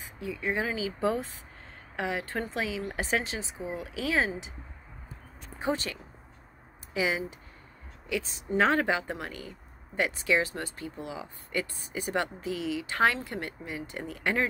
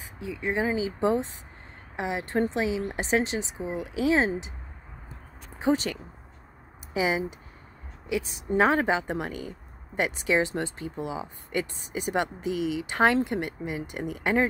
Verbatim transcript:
You're going to need both uh, Twin Flame Ascension School and coaching. And it's not about the money that scares most people off. It's, it's about the time commitment and the energy